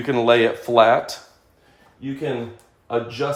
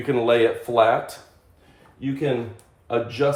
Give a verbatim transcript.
You can lay it flat. You can adjust